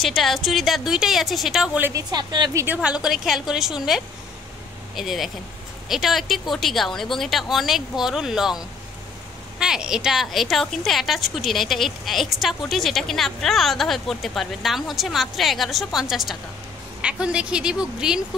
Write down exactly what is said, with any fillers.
সেটা চুড়িদার দুইটাই আছে, সেটাও বলে দিচ্ছি, আপনারা ভিডিও ভালো করে খেয়াল করে শুনবেন। এই যে দেখেন, এটাও একটি কোটি গাউন এবং এটা অনেক বড় লং। হ্যাঁ, এটা এটাও কিন্তু অ্যাটাচ কোটি না, এটা এক্সট্রা কোটি, যেটা কিনা আপনারা আলাদাভাবে পরতে পারবেন। দাম হচ্ছে মাত্র এগারোশো পঞ্চাশ টাকা। এখন দেখিয়ে দিব গ্রিন